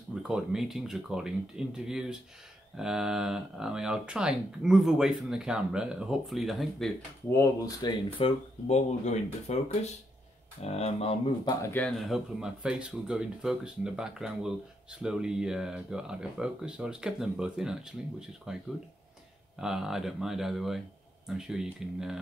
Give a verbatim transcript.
recording meetings, recording interviews. Uh, I mean, I'll try and move away from the camera. Hopefully, I think the wall will stay in focus. The wall will go into focus. Um, I'll move back again, and hopefully my face will go into focus, and the background will slowly uh, go out of focus. So I'll just keep them both in actually, which is quite good. Uh, I don't mind either way. I'm sure you can. Uh,